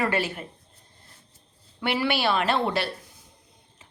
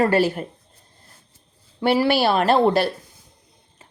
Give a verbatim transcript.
உடலிகள். மென்மையான உடல்.